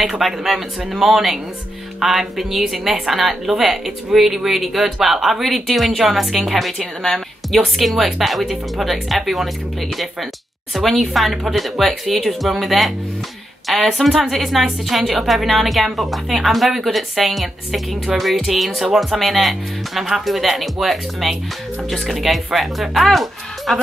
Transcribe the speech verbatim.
makeup bag at the moment, so in the mornings I've been using this and I love it. It's really, really good. Well, I really do enjoy my skincare routine at the moment. Your skin works better with different products. Everyone is completely different. So when you find a product that works for you, just run with it. Uh, sometimes it is nice to change it up every now and again, but I think I'm very good at staying and sticking to a routine. So once I'm in it and I'm happy with it and it works for me, I'm just going to go for it. Oh! I've